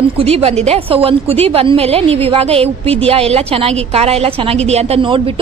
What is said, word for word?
ಒಂದು ಕುದಿ ಬಂದಿದೆ. ಸೊ ಒಂದ್ ಕುದಿ ಬಂದ್ಮೇಲೆ ನೀವು ಇವಾಗ ಉಪ್ಪಿದ್ಯಾ ಎಲ್ಲ ಚೆನ್ನಾಗಿ ಖಾರ ಎಲ್ಲ ಚೆನ್ನಾಗಿದೆಯಾ ಅಂತ ನೋಡ್ಬಿಟ್ಟು